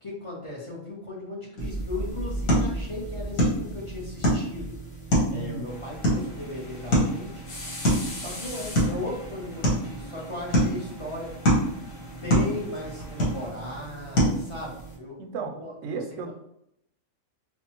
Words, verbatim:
O que, que acontece? Eu vi o Conde de Monte Cristo. Eu, inclusive, achei que era esse filme que eu tinha assistido. É, o meu pai fez o D V D da gente. Só que é, é outro Conde de Monte Cristo. Só que eu achei a história bem mais elaborada, sabe? Eu, então, esse que eu...